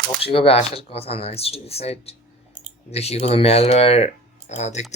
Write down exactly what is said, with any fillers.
সেভাবে আসার কথা না স্টেবিসাইড দেখি কোনো ম্যালওয়্যার দেখতে